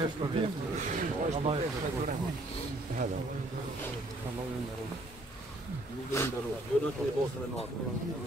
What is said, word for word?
يشكر فيك. الله يشكرك. هذا الله يندرك. الله يندرك.